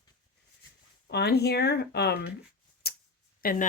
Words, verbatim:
on here. Um, and